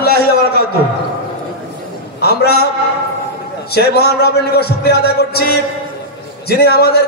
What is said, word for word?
আমরা সেই মহান রবের নিকট শুকরিয়া আদায় করছি যিনি আমাদের